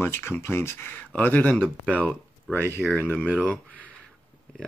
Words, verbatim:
much complaints other than the belt right here in the middle. Yeah,